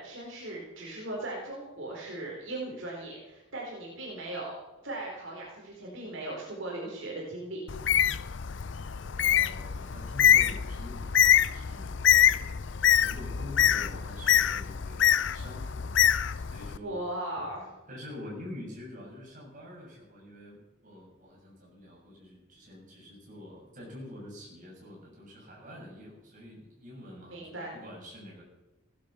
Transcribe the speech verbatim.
身是只是说在中国是英语专业，但是你并没有在考雅思之前并没有出国留学的经历。哇！但是我英语其实主要就是上班的时候，因为我我好像咱们聊过，就是之前只是做在中国的企业做的都是海外的业务，所以英文嘛，明白。不管是那个